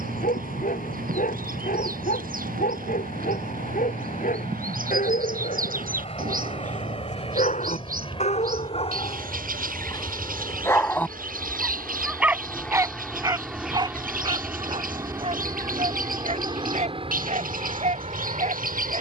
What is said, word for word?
(no speech)